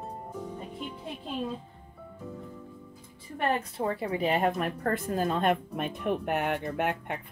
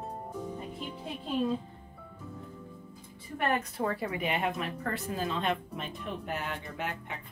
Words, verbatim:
I keep taking two bags to work every day. I have my purse and then I'll have my tote bag or backpack